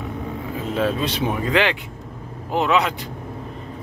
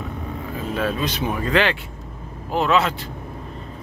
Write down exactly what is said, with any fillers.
الوسمه هكذاك. او راحت